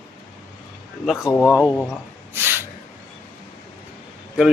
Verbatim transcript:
Nakawawa.